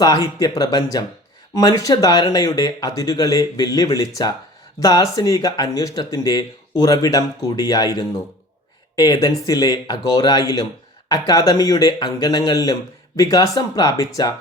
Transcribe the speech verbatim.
സാഹിത്യ പ്രപഞ്ചം മനുഷ്യധാരണയുടെ അതിരുകളെ വെല്ലുവിളിച്ച ദാർശനിക അന്വേഷണത്തിൻ്റെ ഉറവിടം കൂടിയായിരുന്നു. ഏഥൻസിലെ അഗോറായിലും അക്കാദമിയുടെ അങ്കണങ്ങളിലും വികാസം പ്രാപിച്ച